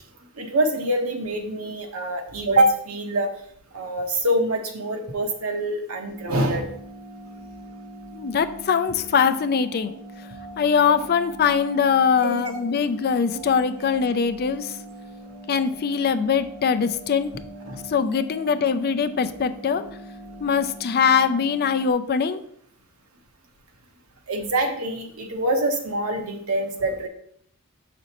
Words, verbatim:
It was really made me uh, events feel uh, uh, so much more personal and grounded. That sounds fascinating. I often find uh, big uh, historical narratives can feel a bit uh, distant, so getting that everyday perspective must have been eye opening. Exactly, it was a small details that